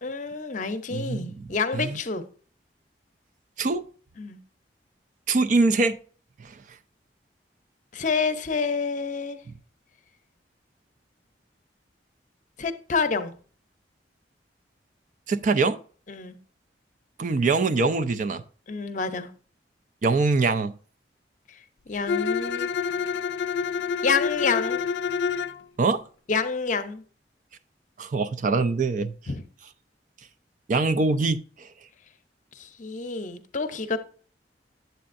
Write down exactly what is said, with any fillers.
음, 알지. 음, 음. 양배추. 추? 음. 추임새? 새, 새, 새타령. 세타령? 음, 그럼 령은 영으로 되잖아. 음, 맞아. 영양. 양, 양양, 어? 양양. 어, 잘하는데. 양고기. 기, 또 기가